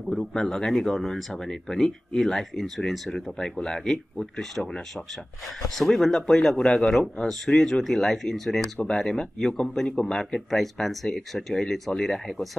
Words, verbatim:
रूपमा लगानी गर्नुहुन्छ भने पनि यी लाइफ इन्स्योरेन्सहरू तपाईको लागि उत्कृष्ट हुन सक्छ। सबैभन्दा पहिला कुरा गरौँ सूर्य ज्योति लाइफ इन्स्योरेन्सको बारेमा। यो कम्पनीको मार्केट प्राइस पाँच सय एकसठी अहिले चलिरहेको छ।